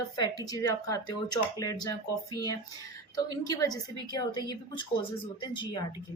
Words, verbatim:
Fatty चीज़ें आप खाते हो, चॉकलेट्स हैं, कॉफ़ी हैं, तो इनकी वजह से भी क्या होता है, ये भी कुछ कॉजेज़ होते हैं जी आर टी के।